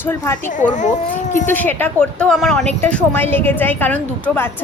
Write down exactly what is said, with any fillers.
ঝোল ভাতই করব, কিন্তু সেটা করতেও আমার অনেকটা সময় লেগে যায়, কারণ দুটো বাচ্চা